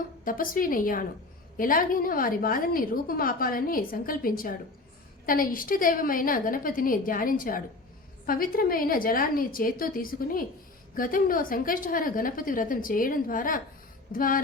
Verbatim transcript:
తపస్వినయ్యాను. ఎలాగైనా వారి బాధల్ని రూపుమాపాలని సంకల్పించాడు. తన ఇష్టదైవమైన గణపతిని ధ్యానించాడు. పవిత్రమైన జలాన్ని చేత్తో తీసుకుని గతంలో సంకష్టహర గణపతి వ్రతం చేయడం ద్వారా ద్వారా